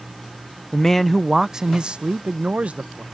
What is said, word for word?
The man who walks in his sleep ignores the plan.